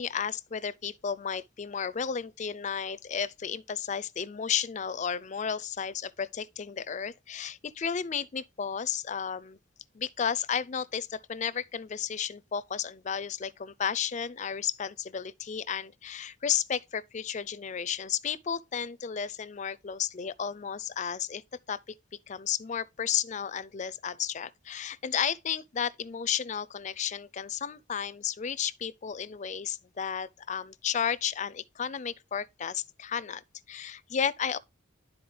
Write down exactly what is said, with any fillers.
You ask whether people might be more willing to unite if we emphasize the emotional or moral sides of protecting the earth. It really made me pause um, because I've noticed that whenever conversation focus on values like compassion, our responsibility, and respect for future generations, people tend to listen more closely, almost as if the topic becomes more personal and less abstract. And I think that emotional connection can sometimes reach people in ways that um, charge and economic forecast cannot. Yet I